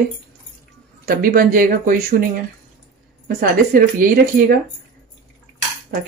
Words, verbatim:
तब भी बन जाएगा, कोई इशू नहीं है। मसाले सिर्फ यही रखिएगा ताकि